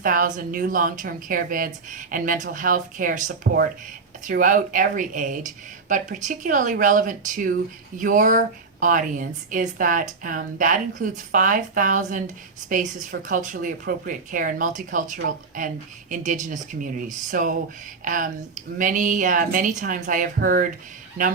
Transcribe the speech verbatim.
thousand new long-term care beds and mental health care support throughout every age. But particularly relevant to your audience is that um, that includes five thousand spaces for culturally appropriate care in multicultural and Indigenous communities. So um, many, uh, many times I have heard